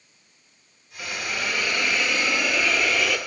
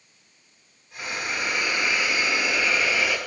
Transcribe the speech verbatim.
(no speech)